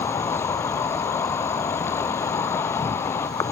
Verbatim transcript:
(no speech)